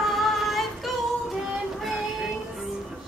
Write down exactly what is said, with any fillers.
Five golden rings